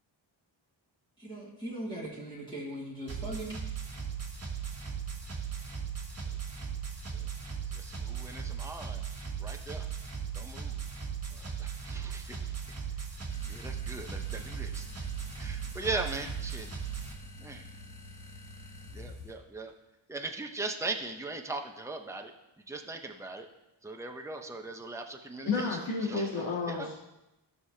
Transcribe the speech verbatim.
You don't, you don't gotta communicate when you just fucking. It's ooh and it's some on. Right there. Don't move. Yeah, that's good. Let's, let's do this. But yeah, man, shit. Man. Yep, yep, yep. And if you're just thinking, you ain't talking to her about it. You're just thinking about it. So there we go. So there's a lapse of communication. Nah, she was supposed to, uh,